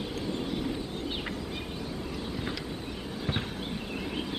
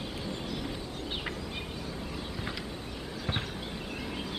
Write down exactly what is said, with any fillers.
(no speech)